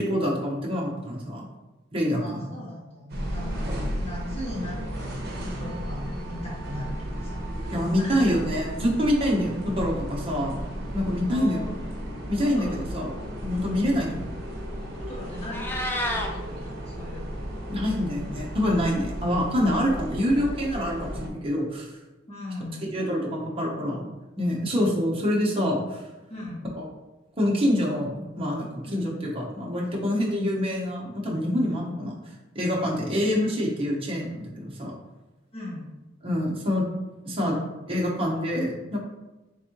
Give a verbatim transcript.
そうだとか持ってこなかったのさ、レイダーあ、そうだった。夏になるとトトロが見たくなるとかさ。いや、見たいよね。ずっと見たいんだよ。トトロとかさ、なんか見たいんだよ。見たいんだけどさ、ほんと見れないの。ないんだよね。多分ないね。あ、わかんない。あるかも。有料系ならあるかもしれないけど、うん、月じゅうドルとかかかるから。ね、そうそう。それでさ、うん、なんかこの近所の、まあ、なんか近所っていうか、まあ、割とこの辺で有名な、多分日本にもあるのかな。映画館で エーエムシー っていうチェーンなんだけどさ、うん、うん、そのさ、映画館で、